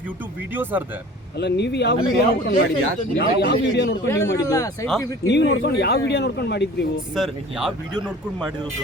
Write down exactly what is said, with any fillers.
YouTube videos are there. ಅಲ್ಲ ನೀವು ಯಾವ ವಿಡಿಯೋ ನೋಡ್ಕೊಂಡು ಮಾಡಿದ್ರಿ? ಯಾವ ವಿಡಿಯೋ ನೋಡ್ಕೊಂಡು ನೀವು ಮಾಡಿದ್ರಿ? ನೀವು ನೋಡ್ಕೊಂಡು ಯಾವ ವಿಡಿಯೋ ನೋಡ್ಕೊಂಡು ಮಾಡಿದ್ರಿ ನೀವು? ಸರ್ ಯಾವ ವಿಡಿಯೋ ನೋಡ್ಕೊಂಡು ಮಾಡಿರೋದು?